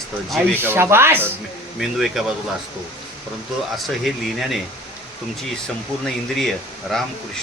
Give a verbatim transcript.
जीव एका बाजूला असतात, मेंदू एका बाजूला असतो, परंतु असं हे लिहिण्याने तुमची संपूर्ण इंद्रिय रामकृष्ण